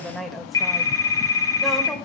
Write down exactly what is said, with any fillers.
the night outside. No, don't